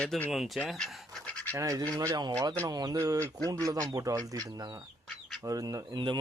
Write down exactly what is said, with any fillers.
எடுத்துன்னு வந்துச்சேன். ஏன்னா இதுக்கு முன்னாடி அவங்க வளர்த்துனவங்க வந்து கூண்டில் தான் போட்டு வளர்த்திட்டு இருந்தாங்க. ஒரு இந்த இந்த